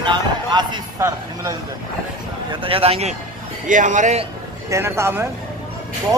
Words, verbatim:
आशीष sir, ये बताएंगे। ये हमारे ट्रेनर साहब हैं।